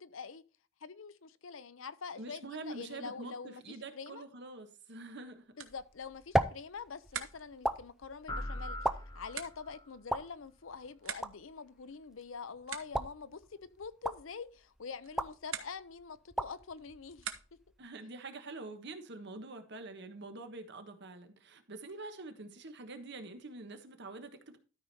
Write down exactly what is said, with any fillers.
تبقى إيه، حبيبي مش مشكلة يعني عارفة شوية مش جبنة مهم، مش يعني هي لو لو بتمُط ما في فيش إيدك كُل كريمة وخلاص. بالضبط، لو ما فيش كريمة بس مثلًا الك المكرونة بالبشاميل عليها طبقة موتزاريلا من فوق هيبقوا قد إيه مبهورين ب يا الله يا ماما بُصّي بتمُط إزاي، ويعملوا مسابقة مين مَطِّته أطول من مين. دي حاجة حلوة وبينسوا الموضوع فعلًا، يعني الموضوع بيتقضى فعلًا. بس أنتِ بقى عشان ما تنسيش الحاجات دي، يعني أنتِ من الناس المتعودة تكتب